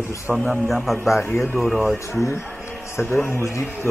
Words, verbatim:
دوستان میگم پس بقیه دوره ها چی؟ صدای موزیک